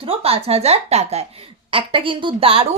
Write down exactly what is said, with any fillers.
পাঁচ হাজার টাকায়। একটা কিন্তু দারুণ